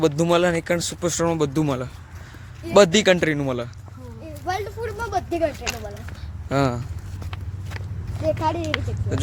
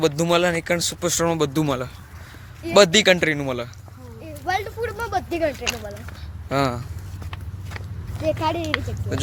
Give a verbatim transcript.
બધું મળે નિકન સુપરસ્ટોરમાં બધું મળે બધી કન્ટ્રીનું મળે વર્લ્ડ ફૂડમાં બધી કન્ટ્રીનું મળે હા દેખાડી દીધી